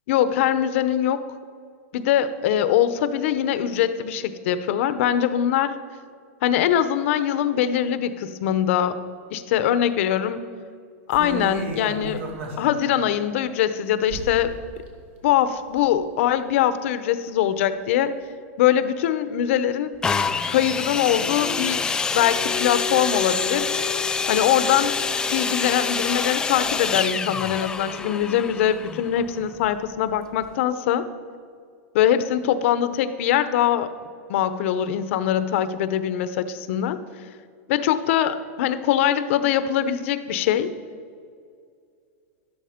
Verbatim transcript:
Yok, her müzenin yok. Bir de e, olsa bile yine ücretli bir şekilde yapıyorlar. Bence bunlar hani en azından yılın belirli bir kısmında, işte örnek veriyorum. Aynen, Seneye yani yapılır. Haziran ayında ücretsiz ya da işte bu hafta, bu ay bir hafta ücretsiz olacak diye böyle bütün müzelerin kaydının olduğu bir belki platform olabilir. Hani oradan bilgileri, bilgileri takip eder insanlar en azından. Çünkü müze müze bütün hepsinin sayfasına bakmaktansa böyle hepsinin toplandığı tek bir yer daha makul olur insanların takip edebilmesi açısından. Ve çok da hani kolaylıkla da yapılabilecek bir şey.